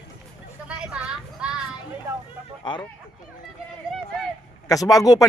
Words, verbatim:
Araw. Kasbago pa